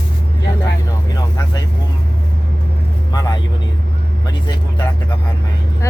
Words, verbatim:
อย่างไรพี่น้องพี่น้องทางไซภูมิมาหลายอยู่วันนี้วันนี้ไซภูมิจะรักจักรพันธ์ไหมเอ